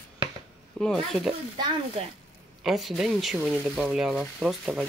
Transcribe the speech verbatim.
Ну, отсюда... А сюда ничего не добавляла, просто водичка.